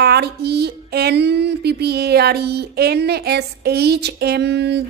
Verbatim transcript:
R E N P P A R E N S H M